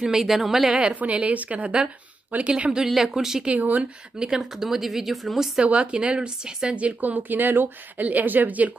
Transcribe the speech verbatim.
في الميدان هما اللي غيعرفوني علاش كنهضر. ولكن الحمد لله كلشي كيهون ملي كنقدموا دي فيديو في المستوى كينالوا الاستحسان ديالكم وكينالوا الاعجاب ديالكم